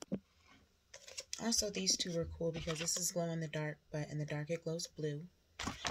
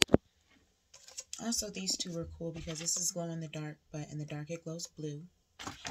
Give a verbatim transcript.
Also, these two were cool because this is glow in the dark, but in the dark it glows blue.